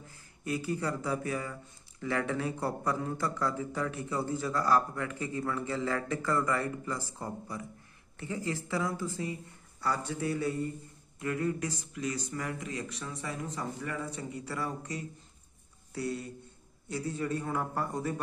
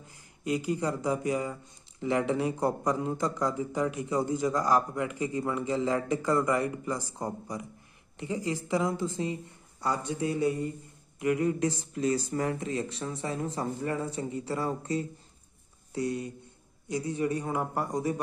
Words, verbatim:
ਇਹ ਕੀ ਕਰਦਾ ਪਿਆ ਆ, ਲੈਡ ਨੇ ਕਾਪਰ ਨੂੰ ਧੱਕਾ ਦਿੱਤਾ, ਠੀਕ ਹੈ, ਉਹਦੀ ਜਗ੍ਹਾ ਆਪ ਬੈਠ ਕੇ ਕੀ ਬਣ ਗਿਆ, ਲੈਡ ਕਲੋਰਾਈਡ ਪਲੱਸ ਕਾਪਰ, ਠੀਕ ਹੈ। ਇਸ ਤਰ੍ਹਾਂ ਤੁਸੀਂ ਅੱਜ ਦੇ ਲਈ ਜਿਹੜੀ ਡਿਸਪਲੇਸਮੈਂਟ ਰਿਐਕਸ਼ਨਸ ਆ ਇਹਨੂੰ ਸਮਝ ਲੈਣਾ ਚੰਗੀ ਤਰ੍ਹਾਂ, ਓਕੇ। ਤੇ ਇਹਦੀ ਜਿਹੜੀ ਹੁਣ ਆਪਾਂ ਉਹਦੇ